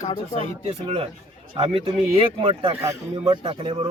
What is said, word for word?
तुमचं साहित्य सगळं आम्ही तुम्ही एक मठ टाका तुम्ही मठ टाकल्याबरोबर